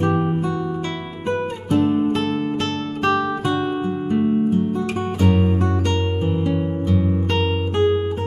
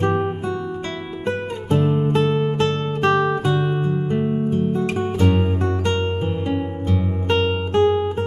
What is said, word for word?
(no speech)